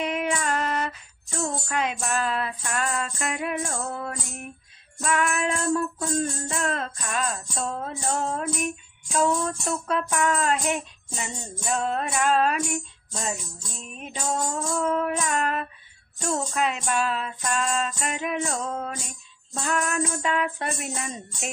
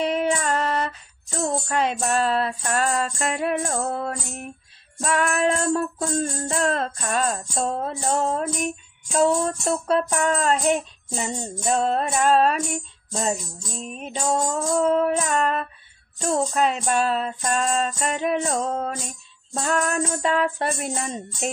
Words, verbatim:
वेळा तू खायबा साखर लोणी बाळ मुकुंद खातो लोणी कौतुक पाहे नंद राणी भरुनी डोळा तू खायबा साखर लोणी भानुदास विनंती